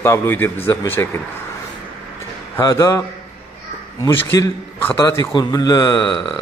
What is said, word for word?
طابلو يدير بزاف مشاكل. هذا مشكل خطرات يكون من